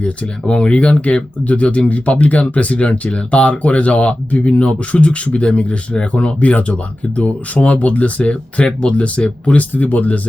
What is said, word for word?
গিয়েছিলেন এবং রিগানকে, যদিও তিনি রিপাবলিকান প্রেসিডেন্ট ছিলেন, তার করে যাওয়া বিভিন্ন সুযোগ সুবিধা ইমিগ্রেশনের এখনো বিরাজমান। কিন্তু সময় বদলেছে, থ্রেট বদলেছে, পরিস্থিতি বদলেছে।